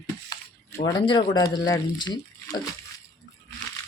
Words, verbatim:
உடஞ்சிடக்கூடாதுல்ல இருந்துச்சு.